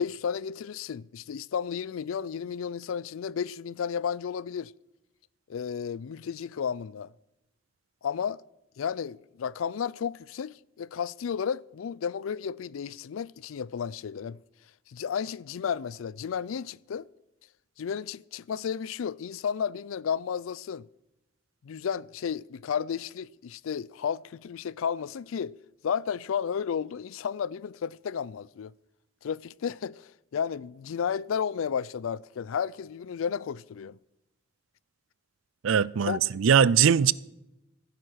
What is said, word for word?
beş yüz tane getirirsin. İşte İstanbul'da yirmi milyon, yirmi milyon insan içinde beş yüz bin tane yabancı olabilir. Ee, mülteci kıvamında. Ama yani rakamlar çok yüksek ve kasti olarak bu demografik yapıyı değiştirmek için yapılan şeyler. Yani aynı şekilde Cimer mesela. Cimer niye çıktı? Cimer'in çık çıkma sebebi şu. İnsanlar birbirine gammazlasın. Düzen şey bir kardeşlik işte halk kültürü bir şey kalmasın ki zaten şu an öyle oldu. İnsanlar birbirini trafikte gammazlıyor. Trafikte yani cinayetler olmaya başladı artık. Yani herkes birbirinin üzerine koşturuyor. Evet, maalesef. Ya Jim